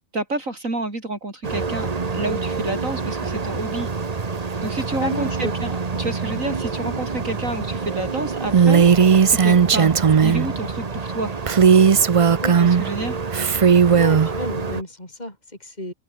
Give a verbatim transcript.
Tu as pas forcément envie de rencontrer quelqu'un là où tu fais de la danse parce que c'est ton hobby. Donc si tu Ah non, rencontres je quelqu'un tu vois ce que je veux dire? Si tu rencontrais quelqu'un où tu fais de la danse, après, Ladies OK, and enfin, il est où gentlemen, ton truc pour toi? please Tu vois ce welcome que je veux dire? Free Non, Will. mais même même sans ça, c'est que c'est